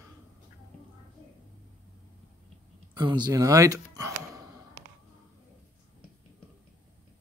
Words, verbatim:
أنزين هايد